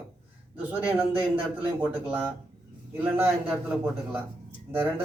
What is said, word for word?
இந்த சூரியன் வந்து இந்த இடத்துலையும் போட்டுக்கலாம், இல்லைன்னா இந்த இடத்துல போட்டுக்கலாம். இந்த ரெண்டு